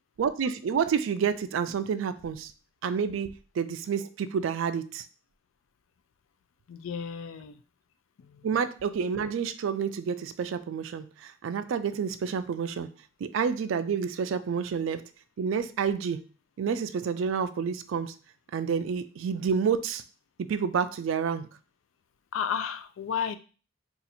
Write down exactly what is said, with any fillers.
What if what if you get it and something happens and maybe they dismiss people that had it? Yeah. Imagine, okay, imagine struggling to get a special promotion, and after getting the special promotion, the I G that gave the special promotion left. The next I G, the next Inspector General of Police comes, and then he he demotes the people back to their rank. Ah, ah, why?